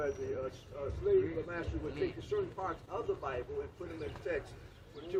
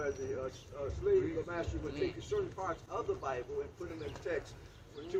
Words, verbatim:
As a uh, uh, slave master would take certain parts of the Bible and put them in text.